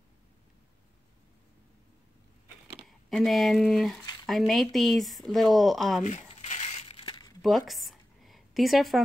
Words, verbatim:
And then I made these little um, books. These are from